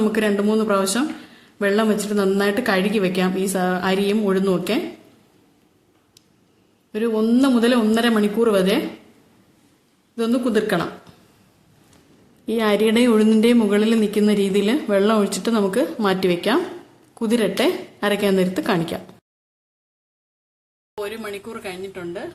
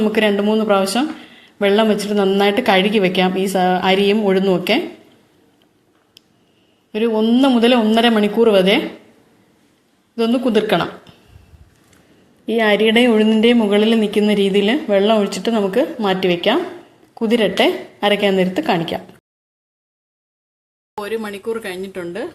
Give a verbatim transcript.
നമുക്ക് രണ്ട് മൂന്ന് പ്രാവശ്യം വെള്ളം വെച്ചിട്ട് നന്നായിട്ട് കഴുകി വെക്കാം ഈ അരിയും ഉഴുന്നുമൊക്കെ. ഒരു ഒന്ന് മുതൽ ഒന്നര മണിക്കൂർ വരെ ഇതൊന്ന് കുതിർക്കണം. ഈ അരിയുടെയും ഉഴുന്നിൻ്റെയും മുകളിൽ നിൽക്കുന്ന രീതിയിൽ വെള്ളം ഒഴിച്ചിട്ട് നമുക്ക് മാറ്റി വയ്ക്കാം. കുതിരട്ടെ, അരയ്ക്കാൻ നേരത്ത് കാണിക്കാം. ഒരു മണിക്കൂർ കഴിഞ്ഞിട്ടുണ്ട്.